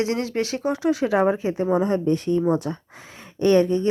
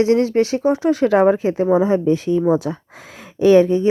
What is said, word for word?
জিনিস বেশি কষ্ট সেটা আবার খেতে মনে হয় বেশিই মজা, এই আর কি।